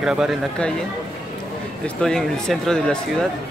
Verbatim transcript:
Grabar en la calle. Estoy en el centro de la ciudad.